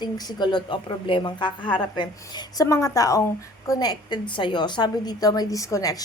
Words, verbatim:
sigulot o problemang kakaharapin sa mga taong connected sa'yo. Sabi dito, may disconnection